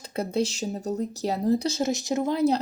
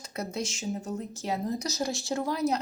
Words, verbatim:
дещо невеликі, ну не те, що розчарування,